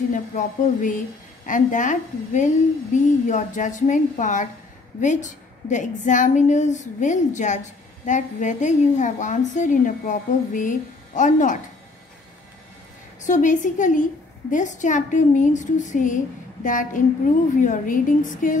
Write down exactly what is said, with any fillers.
in a proper way, and that will be your judgment part, which the examiners will judge that whether you have answered in a proper way or not. So basically this chapter means to say that improve your reading skills,